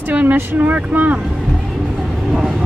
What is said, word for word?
Doing mission work, Mom?